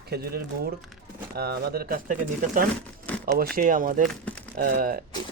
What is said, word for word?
খেজুরের গুড় আমাদের কাছ থেকে নিতে চান অবশ্যই আমাদের